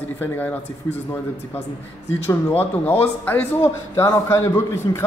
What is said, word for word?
Die Fending einundachtzig Fuß ist neunundsiebzig passen. Sieht schon in Ordnung aus. Also, da noch keine wirklichen